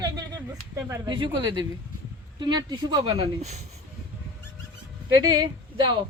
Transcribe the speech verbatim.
এদেরকে বুঝতে পারবে টিস্যু কোলে দিবি তুমি আর টিস্যু পাবে না নি রেডি যাও